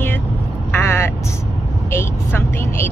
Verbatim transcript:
at eight something, eight